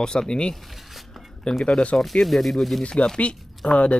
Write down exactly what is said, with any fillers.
Saat ini, dan kita udah sortir dari dua jenis gapi uh, dan